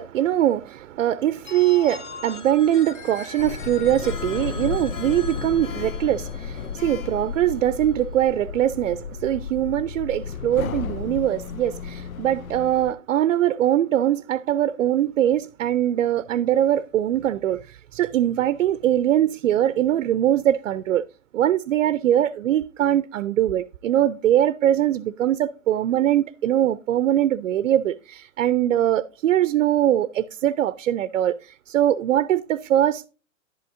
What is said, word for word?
you know uh, if we abandon the caution of curiosity, you know we become reckless. See, progress doesn't require recklessness, so humans should explore the universe, yes, but uh, on our own terms, at our own pace, and uh, under our own control. So inviting aliens here, you know removes that control. Once they are here, we can't undo it. You know their presence becomes a permanent, you know permanent variable. And uh, here's no exit option at all. So what if the first